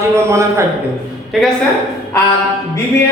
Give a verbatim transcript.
মনে থাকবে, ঠিক আছে। আর বিবিএ